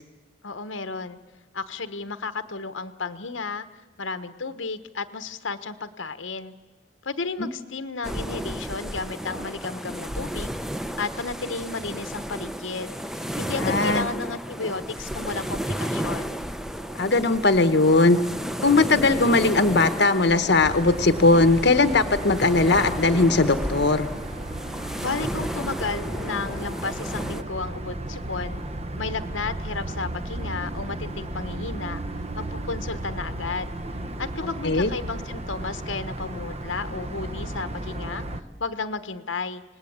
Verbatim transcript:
Oo, meron. Actually, makakatulong ang panghinga, maraming tubig, at masustansyang pagkain. Pwede rin Hmm? mag-steam ng inhalation gamit ang maligamgam na tubig at panatilihing malinis ang paligid. Hindi agad Ah, kailangan ng antibiotics kung walang komplikasyon. ah, ganun pala yun. Kung matagal gumaling ang bata mula sa ubot-sipon, kailan dapat mag-alala at dalhin sa doktor? Bali kung tumagal ng lampas isang linggo ang ubo-sipon, may lagnat, hirap sa paghinga o matinding pangihina, magpukonsulta na agad. At kapag may Okay. kakaibang simptomas gaya ng pamumutla o huni sa paghinga, huwag nang maghintay.